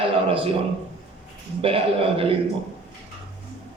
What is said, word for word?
a la oración, ve al evangelismo.